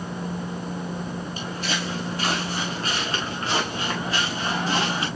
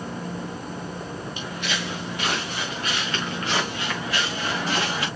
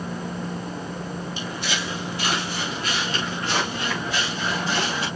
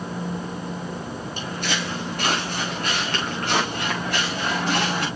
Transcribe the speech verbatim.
(no speech)